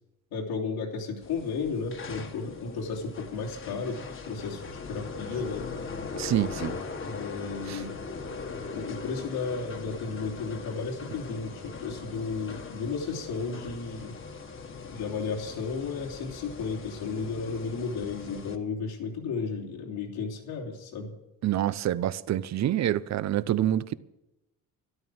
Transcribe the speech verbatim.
vai para algum lugar que aceita convênio, né? Um processo um pouco mais caro, processo de terapia, né? Sim, sim. É, o preço da, da atendimento do trabalho é sempre vinte, o preço do, de uma sessão de, de avaliação é cento e cinquenta, se eu não me engano, no mínimo dez, então é um investimento grande ali, é mil e quinhentos reais, sabe? Nossa, é bastante dinheiro, cara. Não é todo mundo que